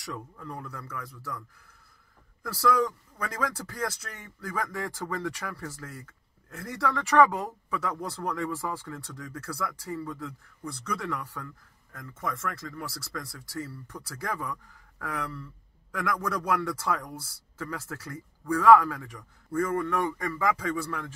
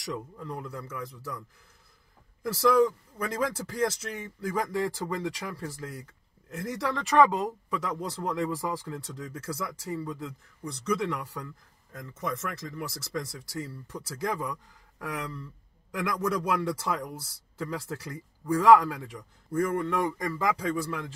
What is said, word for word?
and all of them guys were done. And so when he went to P S G, he went there to win the Champions League. And he done the treble, but that wasn't what they was asking him to do, because that team would, was good enough and, and quite frankly, the most expensive team put together. Um, and that would have won the titles domestically without a manager. We all know Mbappe was managing